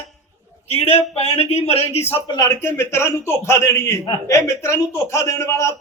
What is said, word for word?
ਕੀੜੇ ਪੈਣਗੀ ਮਰੇਗੀ ਸੱਪ ਲੜ ਕੇ ਮਿੱਤਰਾਂ ਨੂੰ ਧੋਖਾ ਦੇਣੀ ਏ। ਇਹ ਮਿੱਤਰਾਂ ਨੂੰ ਧੋਖਾ ਦੇਣ ਵਾਲਾ